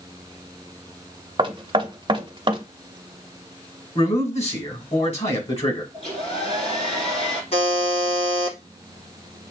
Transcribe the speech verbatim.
Remove the sear or tie up the trigger.